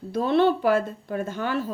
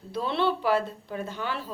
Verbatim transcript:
दोनों पद प्रधान हो